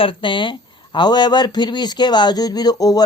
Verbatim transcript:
करते हैं। हाउएवर फिर भी इसके बावजूद भी तो ओवर